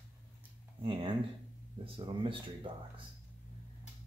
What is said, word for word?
and this little mystery box.